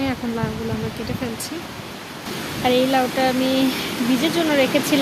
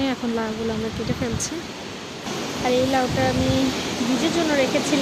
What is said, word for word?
এখন লাউগুলো আমরা কেটে ফেলছি। আর এই লাউটা আমি বীজের জন্য রেখেছিলাম।